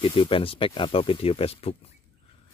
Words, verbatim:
video fanspage atau video Facebook.